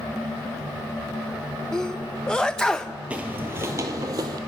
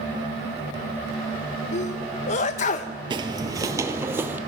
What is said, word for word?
(no speech)